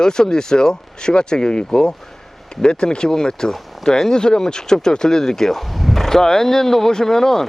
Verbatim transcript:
열선도 있어요. 시가책 여기 있고, 매트는 기본 매트. 또 엔진 소리 한번 직접적으로 들려드릴게요. 자, 엔진도 보시면은